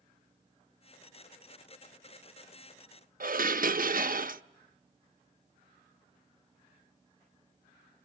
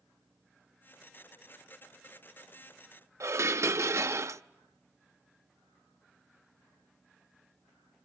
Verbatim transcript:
(no speech)